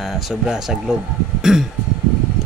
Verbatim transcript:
uh, sobra sa globe.